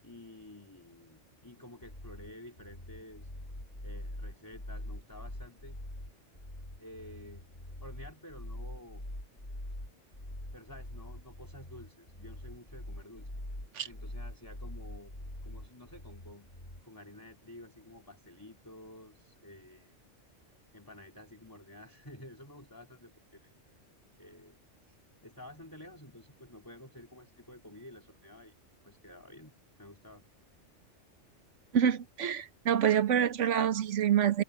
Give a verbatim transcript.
y, y como que exploré diferentes eh, recetas, me gustaba bastante eh, hornear, pero no, pero sabes, no, no cosas dulces, yo no soy mucho de comer dulce, entonces hacía como, como no sé, con, con, con harina de trigo, así como pastelitos, eh, empanaditas así como horneadas, eso me gustaba bastante porque eh, estaba bastante lejos, entonces pues no podía conseguir como ese tipo de comida y las horneaba y pues quedaba bien, me gustaba. No, pues yo por otro lado sí soy más de